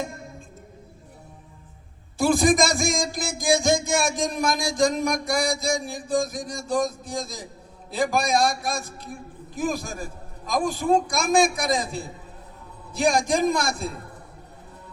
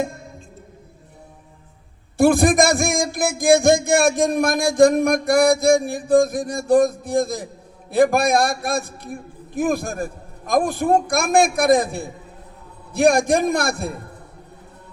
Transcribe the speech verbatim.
તુલસીદાસી એટલે કહે છે કે અજન્માને જન્મ કહે છે, નિર્દોષીને દોષ દે છે. એ ભાઈ આકાશ ક્યું સરે છે? આવું શું કામે કરે છે જે અજન્મા છે?